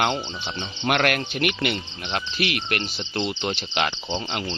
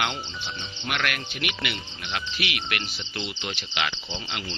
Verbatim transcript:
เอานะครับเนาะแมลงชนิดหนึ่งนะครับที่เป็นศัตรูตัวฉกาจขององุ่น